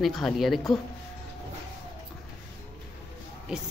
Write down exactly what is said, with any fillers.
ने खा लिया। देखो इस